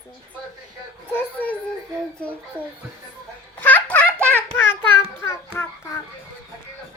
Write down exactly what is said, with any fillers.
Ta ta ta ta ta ta ta ta.